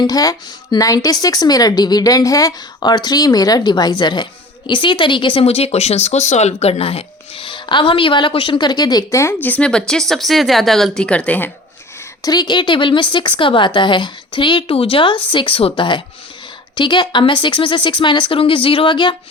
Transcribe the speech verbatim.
है, छियानवे मेरा डिविडेंड है और थ्री मेरा डिवाइज़र है। इसी तरीके से मुझे क्वेश्चंस को सॉल्व करना है। अब हम ये वाला क्वेश्चन करके देखते हैं जिसमें बच्चे सबसे ज़्यादा गलती करते हैं। थ्री के टेबल में सिक्स कब आता है? थ्री टू जा सिक्स होता है, ठीक है। अब मैं सिक्स में से सिक्स माइनस करूँगी, ज़ीरो आ गया।